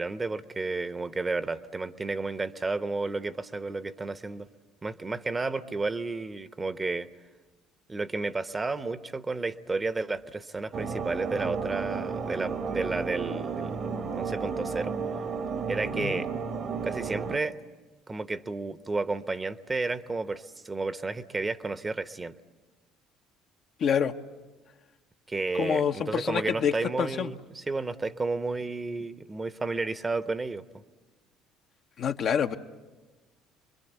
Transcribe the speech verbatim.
grande porque como que de verdad te mantiene como enganchado como lo que pasa con lo que están haciendo. Más que, más que nada porque igual como que lo que me pasaba mucho con la historia de las tres zonas principales de la otra, de la, de la del, del once punto cero, era que casi siempre como que tu, tu acompañante eran como, pers- como personajes que habías conocido recién. Claro, Que como son entonces como que no personajes de esta estáis expansión. muy, sí, bueno, no estáis como muy, muy familiarizado con ellos, po. No, claro,